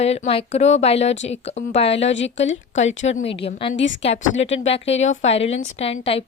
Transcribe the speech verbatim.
microbiologic biological culture medium, and these capsulated bacteria of virulence stand type